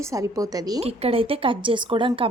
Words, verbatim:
సరిపోతుంది. ఇక్కడైతే కట్ చేసుకోవడం